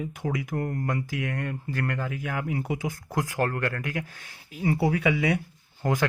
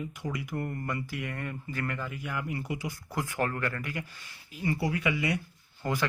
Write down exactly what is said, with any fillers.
थोड़ी तो बनती है जिम्मेदारी कि आप इनको तो खुद सॉल्व करें, ठीक है। इनको भी कर लें, हो सके